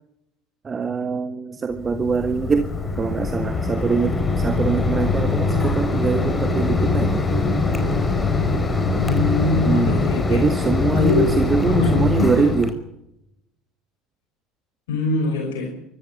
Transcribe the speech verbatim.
Eee, serba dua ringgit kalau nggak salah, satu ringgit satu ringgit mereka itu sekitar tiga ribu, empat ribu kita ya. Mmm, jadi semua yang di situ tuh semuanya dua ringgit. Mmm, oke oke.